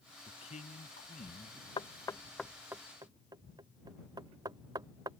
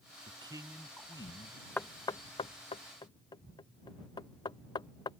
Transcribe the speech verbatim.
the king and queen of the